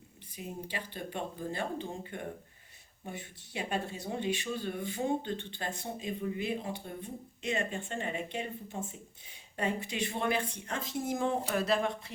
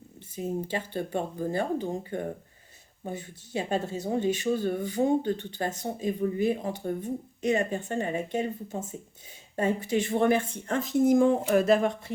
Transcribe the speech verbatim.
c'est une carte porte-bonheur, donc heu, moi je vous dis, il y a pas de raison, les choses vont de toute façon évoluer entre vous et la personne à laquelle vous pensez. Bah, écoutez, je vous remercie infiniment, heu, d'avoir pris